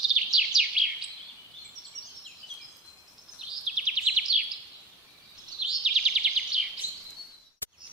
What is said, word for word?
(no speech)